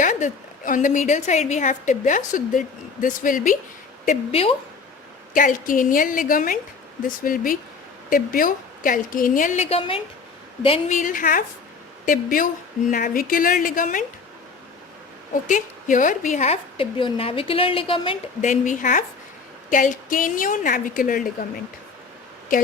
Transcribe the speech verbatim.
The, on the medial side we have tibia, so the, this will be tibiocalcaneal ligament. This will be tibiocalcaneal ligament. Then we will have tibionavicular ligament. Okay, here we have tibionavicular ligament. Then we have calcaneonavicular ligament.